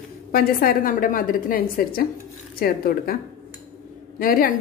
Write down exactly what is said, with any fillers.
പഞ്ചസാര നമ്മുടെ മധുരത്തിനനുസരിച്ച് ചേർത്ത് കൊടുക്കാം. ഞാൻ രണ്ട്